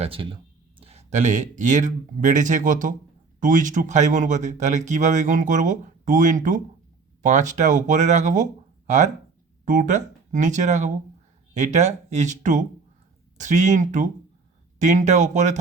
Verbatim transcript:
ছিল, তাহলে এর বেড়েছে কত, টু ইজ টু ফাইভ অনুপাতে। তাহলে কীভাবে গুণ করব, টু ইন্টু পাঁচটা উপরে রাখবো আর টুটা নিচে রাখবো। এটা ইজ টু থ্রি ইন্টু তিনটা উপরে